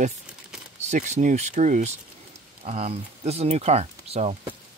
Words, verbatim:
with six new screws. Um, this is a new car, so